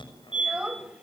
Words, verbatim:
Hello?